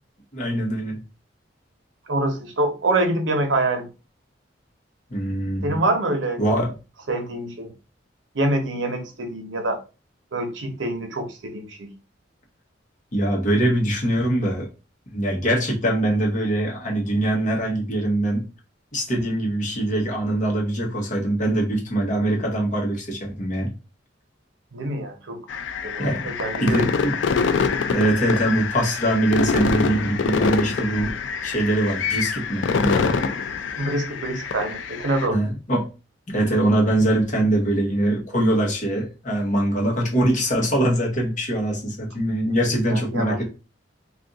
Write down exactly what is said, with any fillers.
Aynen aynen. Orası işte. O- Oraya gidip yemek hayalim. Senin Hmm. var mı öyle Va sevdiğin bir şey? Yemediğin, yemek istediğin ya da böyle cheat day'inde çok istediğin bir şey. ya böyle bir düşünüyorum da ya gerçekten ben de böyle hani dünyanın herhangi bir yerinden istediğim gibi bir şey direkt anında alabilecek olsaydım ben de büyük ihtimalle Amerika'dan barbekü seçerdim yani. Değil mi ya? Çok Ya, e, bir de özellikle evet, evet yani bu pastramileri senin dediğin gibi yani işte bu şeyleri var. Brisket mi? Onları. brisket brisket aynen. Etine Ha, doğru. o, evet, evet, ona benzer bir tane de böyle yine koyuyorlar şeye e, mangala. Kaç on iki saat falan zaten pişiyor anasını satayım. Yani gerçekten çok merak Muhtemel. ettim.